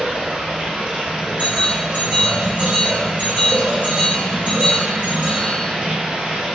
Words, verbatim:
(no speech)